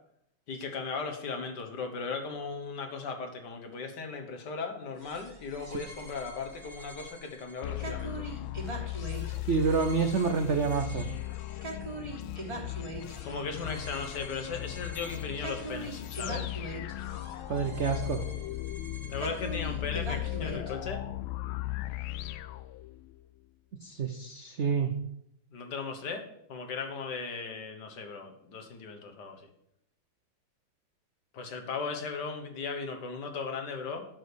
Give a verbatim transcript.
y que cambiaba los filamentos, bro, pero era como una cosa aparte, como que podías tener la impresora normal y luego podías comprar aparte como una cosa que te cambiaba los filamentos. Sí, pero a mí eso me rentaría más. Como que es un extra, no sé, pero ese, ese es el tío que imprimió los penes, ¿sabes? Joder, qué asco. ¿Te acuerdas que tenía un pene pequeño en el coche? Sí, sí. ¿No te lo mostré? Como que era como de, no sé, bro, dos centímetros o algo así. Pues el pavo ese, bro, un día vino con un auto grande, bro,